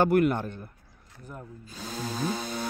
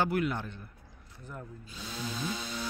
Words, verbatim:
Забыльный арызы. Забыльный.